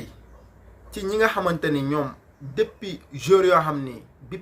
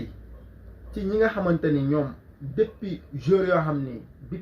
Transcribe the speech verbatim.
ci ñi nga xamante ni ñoom depuis joueurs yoo xam ni